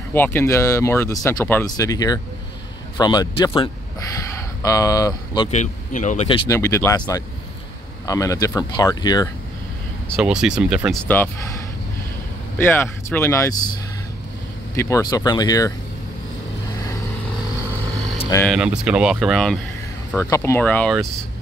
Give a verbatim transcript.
walk into more of the central part of the city here from a different uh, locate, you know, location than we did last night. I'm in a different part here, so we'll see some different stuff. But yeah, it's really nice. People are so friendly here. And I'm just gonna walk around for a couple more hours